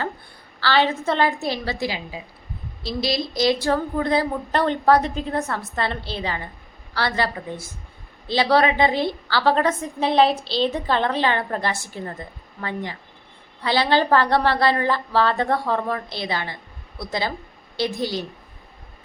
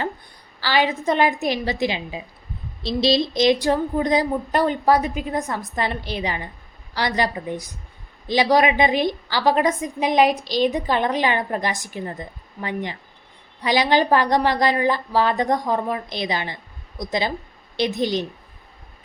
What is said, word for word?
ആയിരത്തി തൊള്ളായിരത്തി എൺപത്തി രണ്ട്. ഇന്ത്യയിൽ ഏറ്റവും കൂടുതൽ മുട്ട ഉൽപ്പാദിപ്പിക്കുന്ന സംസ്ഥാനം ഏതാണ്? ആന്ധ്രാപ്രദേശ്. ലബോറട്ടറിയിൽ അപകട സിഗ്നൽ ലൈറ്റ് ഏത് കളറിലാണ് പ്രകാശിക്കുന്നത്? മഞ്ഞ. ഫലങ്ങൾ പാകമാകാനുള്ള വാതക ഹോർമോൺ ഏതാണ്? ഉത്തരം എഥിലിൻ.